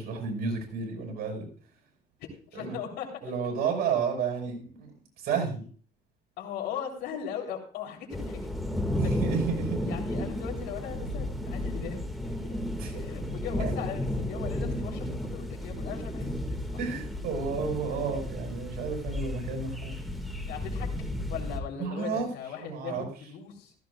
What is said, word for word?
اشرح لي الميوزك ثيوري وانا بقلب الموضوع بقى بقى يعني سهل. اه اه سهل قوي. اه حاجات يعني انا دلوقتي لو انا مثلا عندي درس وجاي بس على نفسي ولا لازم اشرح يبقى انا اه اه يعني مش عارف انا مكانه يعني بتضحك ولا ولا واحد بياخد فلوس